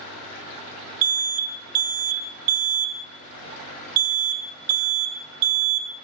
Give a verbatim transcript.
(no speech)